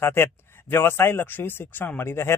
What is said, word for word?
સાથે વ્યવસાય લક્ષી શિક્ષણ મળી રહે